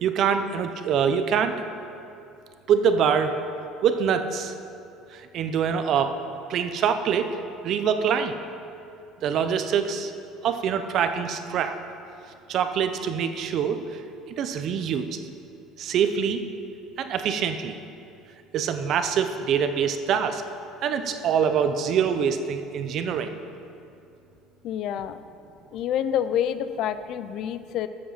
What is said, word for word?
You can't, you know, uh, you can't put the bar with nuts into you know, a plain chocolate river climb. The logistics of you know tracking scrap chocolates to make sure it is reused safely and efficiently is a massive database task, and it's all about zero wasting engineering. Yeah, even the way the factory breathes it